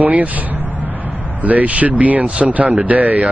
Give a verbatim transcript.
twentieth. They should be in sometime today.